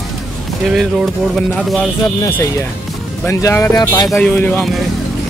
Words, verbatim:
ये भी रोड पोड बनना दोबारा से अपने सही है, बन जाएगा तो यार फायदा ही हो जाएगा हमें।